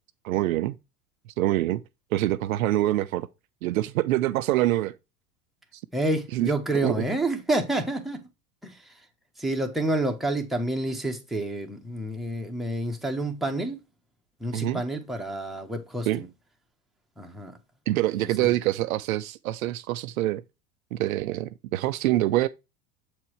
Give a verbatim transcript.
Está muy bien, está muy bien. Pero si te pasas la nube, mejor. Yo te, yo te paso la nube. Ey, yo creo, ¿eh? Sí, lo tengo en local y también le hice este, mm, eh, me instalé un panel, un Ujú, cPanel para web sí. hosting. Ajá. Y pero, ¿ya que te Sí. dedicas? ¿Haces, haces cosas de, de, de hosting, de web?